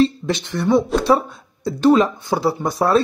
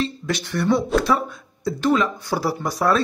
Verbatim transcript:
باش تفهموا اكثر، الدوله فرضت مصاريف